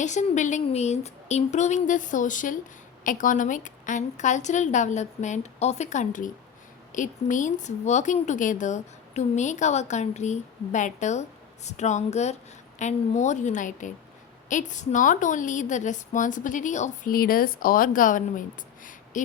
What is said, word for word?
Nation building means improving the social, economic, and cultural development of a country. It means working together to make our country better, stronger, and more united. It's not only the responsibility of leaders or governments,